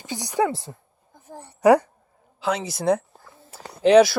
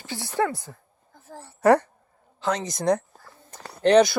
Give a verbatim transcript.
sürpriz ister misin? Evet. He? Hangisine? Eğer şu